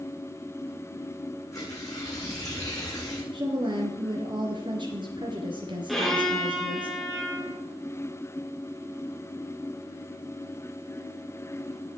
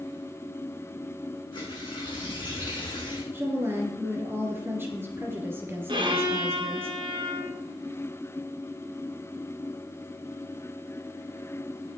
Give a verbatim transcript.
Jean Lang heard all the Frenchman's prejudice against those Geysers.